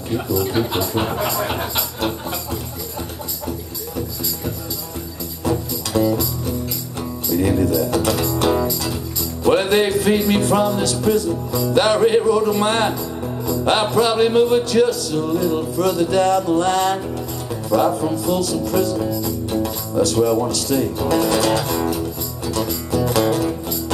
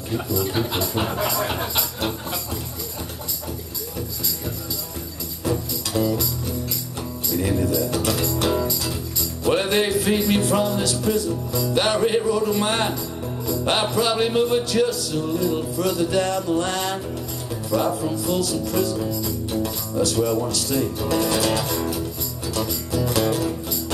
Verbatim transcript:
Gitu, gitu, gitu. We didn't do that. Well, they feed me from this prison, that railroad of mine. I'll probably move it just a little further down the line. Far from Folsom Prison, that's where I want to stay.